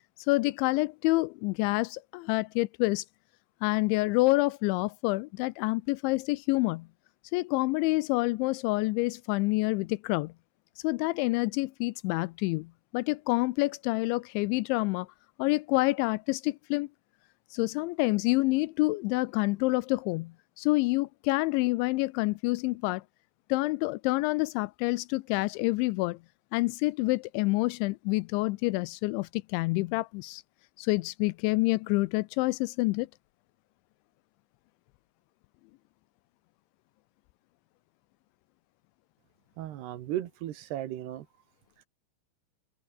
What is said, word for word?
So the collective gasps at a twist and a roar of laughter that amplifies the humor. So a comedy is almost always funnier with a crowd. So that energy feeds back to you. But a complex dialogue, heavy drama, or a quiet artistic film, so sometimes you need to the control of the home. So you can rewind a confusing part, turn to turn on the subtitles to catch every word, and sit with emotion without the rustle of the candy wrappers. So it's become a cruder choice, isn't it? Ah, beautifully said, you know.